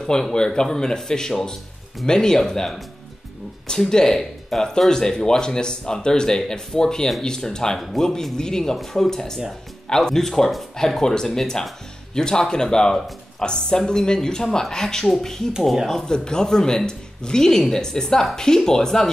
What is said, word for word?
point where government officials, many of them, today, uh, Thursday, if you're watching this on Thursday at four p.m. Eastern time, will be leading a protest yeah. out News Corp headquarters in Midtown. You're talking about assemblymen, you're talking about actual people yeah. of the government leading this. It's not people, it's not